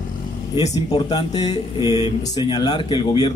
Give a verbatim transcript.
Es importante eh, señalar que el gobierno